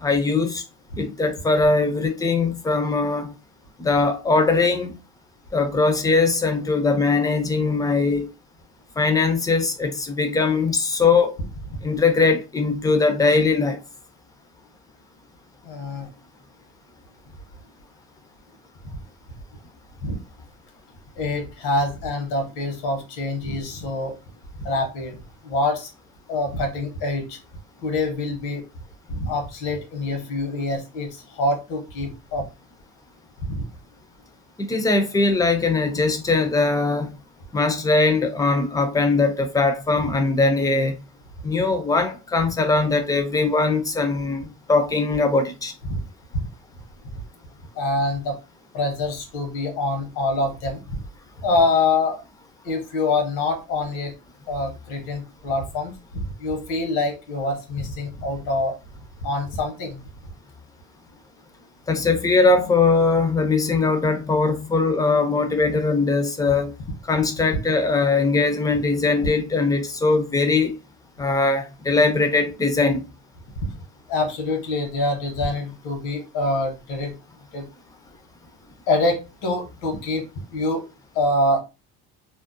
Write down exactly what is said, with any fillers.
I use it that for uh, everything from uh, the ordering uh, groceries and to the managing my finances. It's become so integrate into the daily life. Uh, it has, and the pace of change is so rapid. What's uh, cutting edge today will be obsolete in a few years. It's hard to keep up. It is, I feel like an uh, just uh, the must trained on open that platform and then a new one comes along that everyone's and talking about it. And the pressures to be on all of them. Uh, if you are not on a uh, creating platforms, you feel like you are missing out uh, on something. That's a fear of uh, the missing out that powerful uh, motivator and this uh, constant uh, engagement, isn't it? And it's so very uh, deliberated design. Absolutely, they are designed to be uh, directed, addictive to keep you uh,